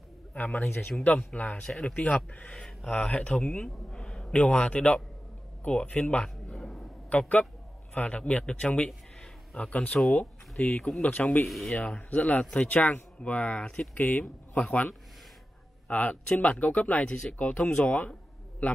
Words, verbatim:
à, màn hình giải trí trung tâm là sẽ được tích hợp à, hệ thống điều hòa tự động của phiên bản cao cấp, và đặc biệt được trang bị à, cần số thì cũng được trang bị à, rất là thời trang và thiết kế khỏe khoắn. À, trên bản cao cấp này thì sẽ có thông gió